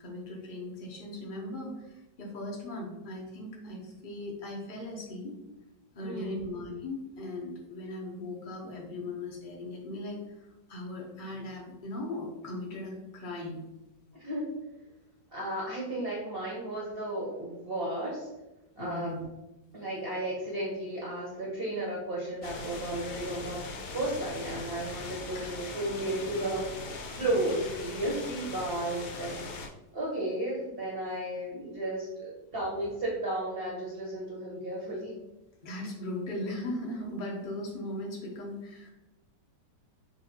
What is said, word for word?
Coming to training sessions, remember your first one? I think I feel I fell asleep uh, during Hmm. mine, and when I woke up, everyone was staring at me like I would I'd have you know committed a crime. Uh, I think like mine was the worst. Uh, Mm-hmm. like I accidentally asked the trainer a question that was already on the first slide, and I wanted to sing it to the floor seriously, but then okay, then I just calmly sit down and just listen to him carefully. That's brutal, but those moments become